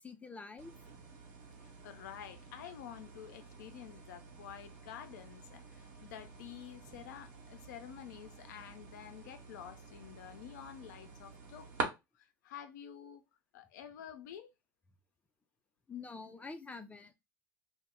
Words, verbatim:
city life. Right, I want to experience the quiet gardens, the tea cera- ceremonies, and then get lost in the neon lights of Tokyo. Have you uh, ever been? No, I haven't.